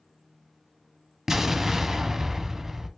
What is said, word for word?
(no speech)